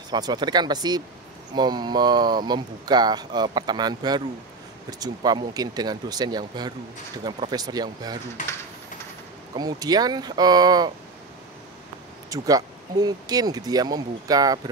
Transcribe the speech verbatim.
Smart Smelter kan pasti mem membuka uh, pertemanan baru, berjumpa mungkin dengan dosen yang baru, dengan profesor yang baru. Kemudian uh, juga mungkin gitu ya membuka